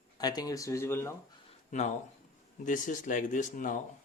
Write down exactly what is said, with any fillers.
I think it's visible now. Now this is like this. Now